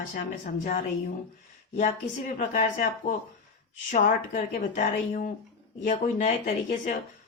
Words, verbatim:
भाषा में समझा रही हूँ या किसी भी प्रकार से आपको शॉर्ट करके बता रही हूँ या कोई नए तरीके से